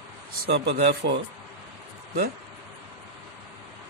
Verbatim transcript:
So therefore the